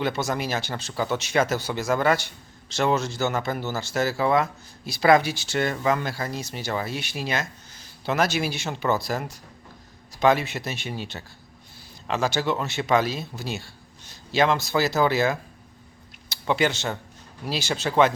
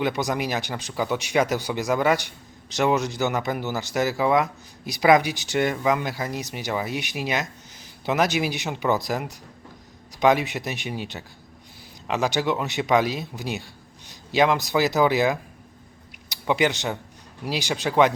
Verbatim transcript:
ogóle pozamieniać, na przykład od świateł sobie zabrać, przełożyć do napędu na cztery koła i sprawdzić, czy Wam mechanizm nie działa. Jeśli nie, to na dziewięćdziesiąt procent spalił się ten silniczek. A dlaczego on się pali w nich? Ja mam swoje teorie. Po pierwsze, mniejsze przekładnie.